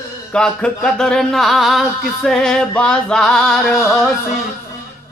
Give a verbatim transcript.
कख कदर ना किसे बाजार होसी